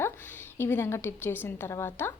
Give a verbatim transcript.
ఈ విధంగా టిప్ చేసిన తర్వాత